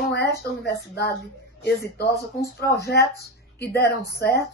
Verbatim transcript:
Com esta universidade exitosa, com os projetos que deram certo,